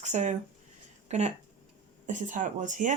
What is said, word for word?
So I'm gonna, this is how it was here.